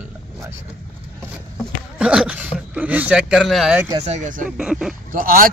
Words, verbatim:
ये चेक करने आया कैसा कैसा। तो आज